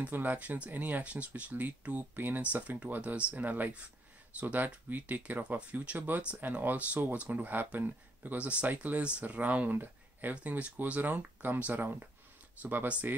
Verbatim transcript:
sinful actions, any actions which lead to pain and suffering to others in our life, so that we take care of our future births and also what's going to happen, because the cycle is round. Everything which goes around comes around. So Baba says